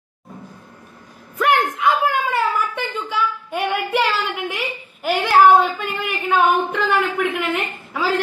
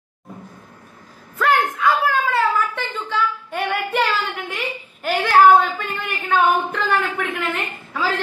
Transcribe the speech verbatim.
Friends, അപ്പോൾ നമ്മുടെ mutton chukka ready ആയി വന്നിട്ടുണ്ട്. ഇത് ഔട്ടർ എന്നാണ് ഇപ്പൊ എടുക്കണത്. നമ്മൾ